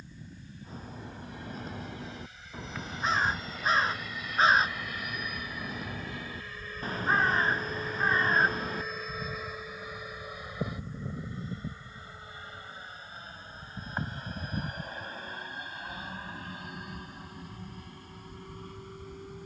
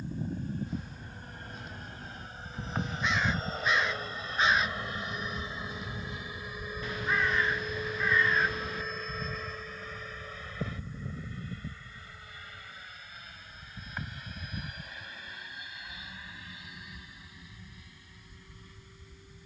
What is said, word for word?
(no speech)